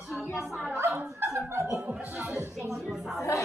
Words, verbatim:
体育扫，体育扫，每日扫。